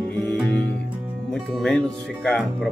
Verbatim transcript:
e muito menos ficar